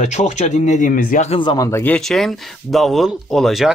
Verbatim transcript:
Çokça dinlediğimiz yakın zamanda geçen davul olacak.